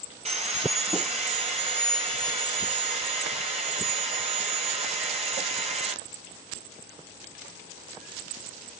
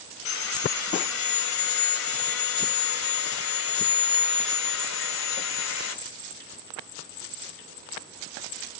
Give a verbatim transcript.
(no speech)